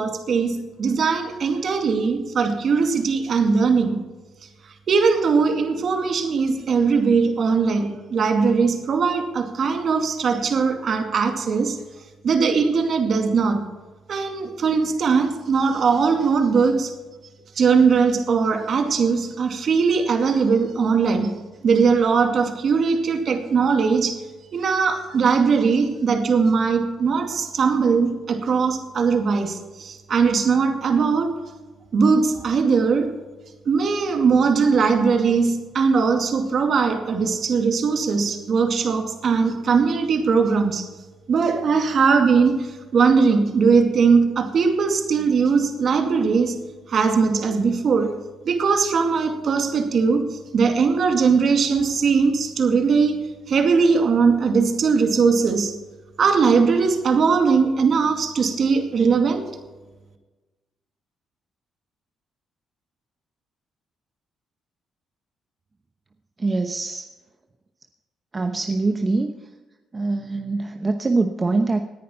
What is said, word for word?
a space designed entirely for curiosity and learning. Even though information is everywhere online, libraries provide a kind of structure and access that the internet does not. And for instance, not all notebooks, journals, or archives are freely available online. There is a lot of curated tech knowledge in a library that you might not stumble across otherwise. And it's not about books either. May modern libraries and also provide a digital resources, workshops, and community programs. But I have been wondering, do you think uh, people still use libraries as much as before? Because from my perspective, the younger generation seems to rely heavily on uh, digital resources. Are libraries evolving enough to stay relevant? Yes, absolutely. And that's a good point. Ac-